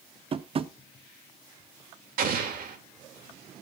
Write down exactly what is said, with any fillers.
(no speech)